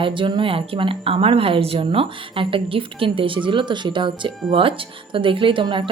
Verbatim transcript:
ভাইয়ের জন্যই আর কি, মানে আমার ভাইয়ের জন্য একটা গিফট কিনতে এসেছিলো। তো সেটা হচ্ছে ওয়াচ। তো দেখলেই তোমরা একটা